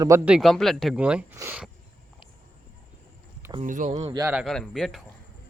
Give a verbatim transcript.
બધું કમ્પ્લીટ થઈ ગયું હોય. જો હું વ્યારા કરે ને બેઠો